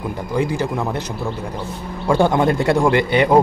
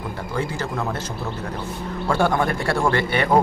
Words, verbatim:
গুণিতান্ত, এই দুইটা গুণ আমাদের সম্পূরক দেখাতে হবে। অর্থাৎ আমাদের দেখাতে হবে এ ও